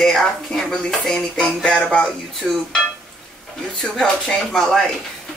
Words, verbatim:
I can't really say anything bad about YouTube. YouTube helped change my life.